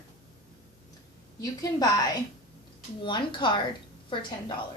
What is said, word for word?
You can buy one card for ten dollars.